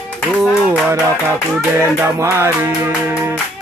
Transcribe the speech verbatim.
uwaraka kudenda Mwari.